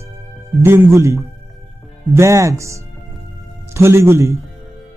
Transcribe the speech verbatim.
ডিমগুলি, bags থলিগুলি,